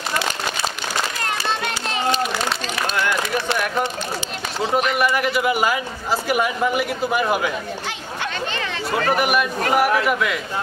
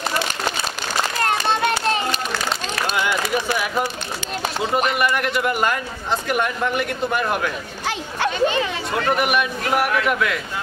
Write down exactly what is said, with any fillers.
হ্যাঁ ঠিক আছে, এখন ছোটদের লাইন আগে যাবে। লাইন আজকে লাইন ভাঙলে কিন্তু মার হবে। ছোটদের লাইনগুলো আগে যাবে।